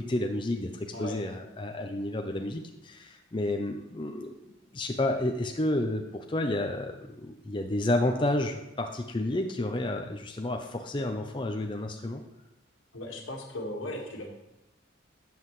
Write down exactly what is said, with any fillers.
la musique, d'être exposé Ouais. à à à l'univers de la musique. Mais, mmh, je sais pas, est est-ce que pour toi, il y a il y a des avantages particuliers qui auraient à justement à forcer un enfant à jouer d'un instrument? Ouais, je pense que ouais, tu l'as